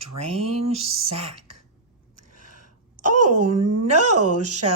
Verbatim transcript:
strange sack. "Oh no," shouted